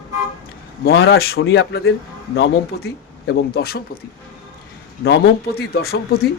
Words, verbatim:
মহারাজ শনি আপনাদের নবমপতি এবং দশমপতি। নবমপতি দশমপতি